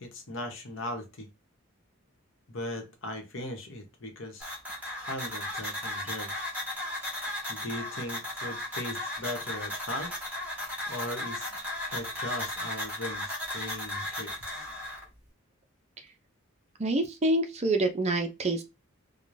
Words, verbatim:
its nationality, but I finished it because hunger got me there. Do you think food tastes better at night, or is it just our brains playing tricks? I think food at night tastes